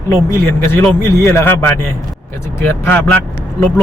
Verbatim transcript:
ลมอีเหรียญก็สิลมอีหลีแหละครับบาดนี้ก็จะเกิดภาพลักษณ์ลบ